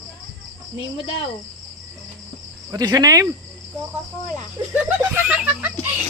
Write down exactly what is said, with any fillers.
Name mo daw. What is your name? Coca-Cola.